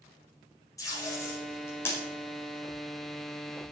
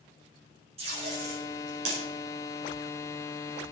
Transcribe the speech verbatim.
(no speech)